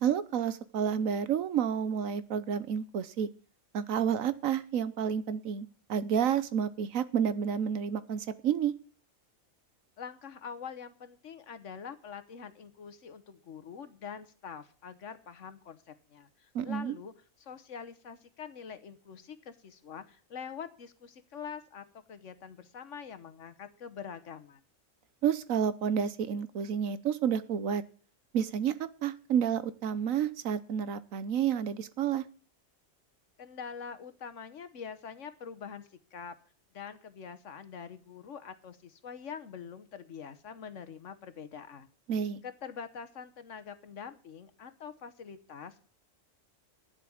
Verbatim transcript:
Lalu kalau sekolah baru mau mulai program inklusi, langkah awal apa yang paling penting agar semua pihak benar-benar menerima konsep ini? Langkah awal yang penting adalah pelatihan inklusi untuk guru dan staf agar paham konsepnya. Mm-mm. Lalu, sosialisasikan nilai inklusi ke siswa lewat diskusi kelas atau kegiatan bersama yang mengangkat keberagaman. Terus kalau pondasi inklusinya itu sudah kuat, biasanya apa kendala utama saat penerapannya yang ada di sekolah? Kendala utamanya biasanya perubahan sikap dan kebiasaan dari guru atau siswa yang belum terbiasa menerima perbedaan. Baik, Keterbatasan tenaga pendamping atau fasilitas